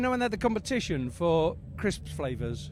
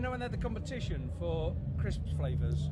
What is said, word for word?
No one had the competition for crisps flavours.